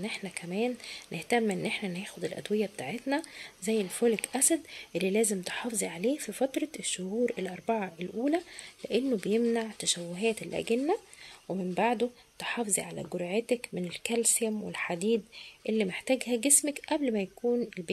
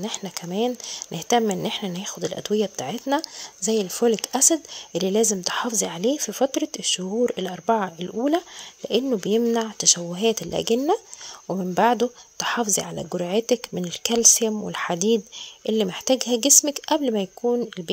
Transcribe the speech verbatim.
ان احنا كمان نهتم ان احنا ناخد الادويه بتاعتنا زي الفوليك اسيد اللي لازم تحافظي عليه في فتره الشهور الاربعه الاولى، لانه بيمنع تشوهات الاجنه، ومن بعده تحافظي على جرعتك من الكالسيوم والحديد اللي محتاجها جسمك قبل ما يكون البيبي